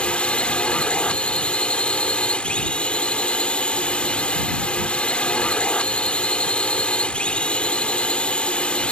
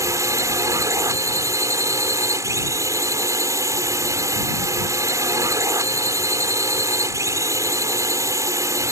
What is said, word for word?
(no speech)